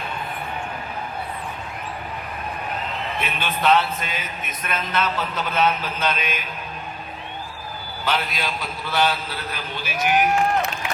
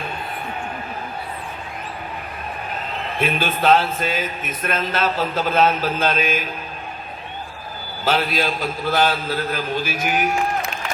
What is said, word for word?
हिंदुस्तान से तिसऱ्यांदा पंतप्रधान बनणारे भारतीय पंतप्रधान नरेंद्र मोदी जी